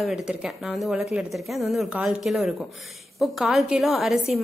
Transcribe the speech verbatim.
எடுத்திருக்கேன். நான் வந்து உலக்கில் எடுத்திருக்கேன். அது வந்து ஒரு கால் கிலோ இருக்கும். இப்போ கால் கிலோ அரிசி